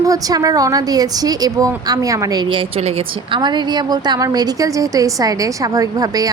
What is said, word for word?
হচ্ছে আমরা রওনা দিয়েছি এবং আমি আমার এরিয়ায় চলে গেছি। আমার এরিয়া বলতে আমার মেডিকেল যেহেতু এই সাইডে, স্বাভাবিকভাবে